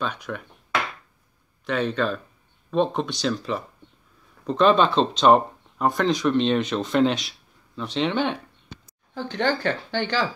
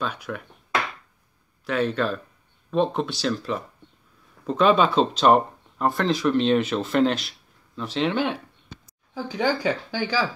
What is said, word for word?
battery. There you go. What could be simpler? We'll go back up top. I'll finish with my usual finish, and I'll see you in a minute. Okie dokie, there you go.